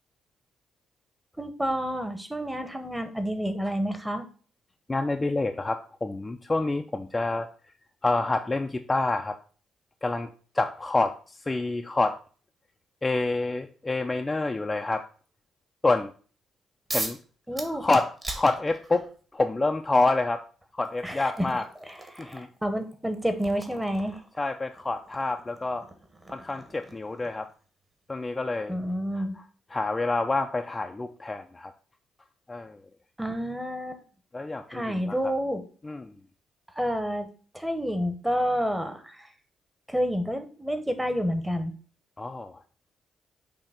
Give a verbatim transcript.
คุณปอช่วงเนี้ยทำงานอดิเรกอะไรไหมคะงานในดิเลกเหรอครับผมช่วงนี้ผมจะเอ่อหัดเล่นกีตาร์ครับกำลังจับคอร์ด C คอร์ด A A minor อยู่เลยครับส่วนเห็นโอ้คอร์ดคอร์ด F ปุ๊บผมเริ่มท้อเลยครับคอร์ด F ยากมากอือฮึอ๋อมันมันเจ็บนิ้วใช่ไหมใช่เป็นคอร์ดทาบแล้วก็ค่อนข้างเจ็บนิ้วด้วยครับช่วงนี้ก็เลยอืมหาเวลาว่างไปถ่ายรูปแทนนะครับเอออ่าแล้วอย่างคุณหถ่ายรูญิงล่ะครับปอืมเอ่อถ้าหญิงก็คือหญิงก็เล่นกีตาร์อยู่เหมือนกันอ๋อ